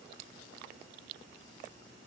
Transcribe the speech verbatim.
(no speech)